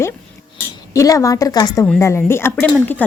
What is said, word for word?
ఇలా వాటర్ కాస్త ఉండాలండి, అప్పుడే మనకి